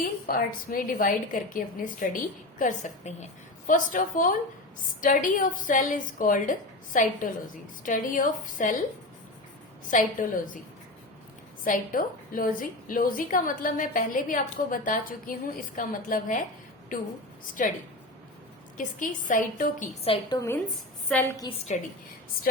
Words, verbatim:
Parts में divide करके अपनी स्टडी कर सकते हैं। First of all, study of cell is called cytology. Study of cell, cytology. Cytology, logy का मतलब मैं पहले भी आपको बता चुकी हूं, इसका मतलब है टू स्टडी। किसकी? साइटो की। साइटो मीन्स सेल की स्टडी।